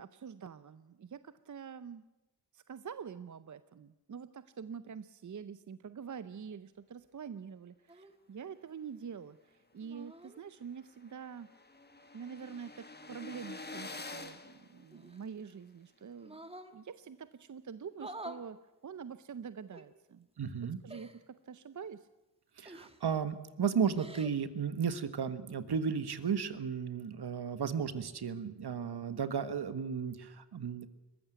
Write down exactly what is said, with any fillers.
обсуждала. Я как-то сказала ему об этом, но вот так, чтобы мы прям сели с ним, проговорили, что-то распланировали. Я этого не делала. И ты знаешь, у меня всегда, у меня, наверное, это проблема в моей жизни, что Мам. я всегда почему-то думаю, Мам. что он обо всем догадается. Мгм. Вот скажи, я тут как-то ошибаюсь? А, Возможно, ты м, несколько э, преувеличиваешь м, э, возможности а, дога- м, м,